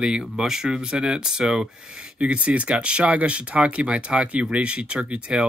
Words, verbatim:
the mushrooms in it. So you can see it's got chaga, shiitake, maitake, reishi, turkey tail,